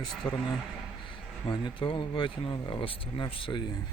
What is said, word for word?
Сторона магнітола витягнули, а остальне все є.